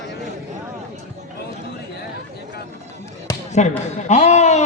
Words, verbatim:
Service.